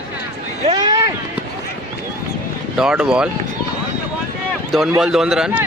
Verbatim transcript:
Dot ball, दोन ball दोन run.